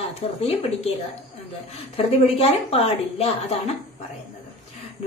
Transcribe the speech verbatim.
ധൃതി പിടിക്കരുത്, ധൃതി പിടിക്കാനും പാടില്ല, അതാണ് പറയുന്നത്.